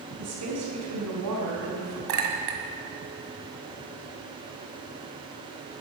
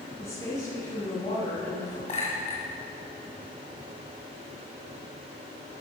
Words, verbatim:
The space between the water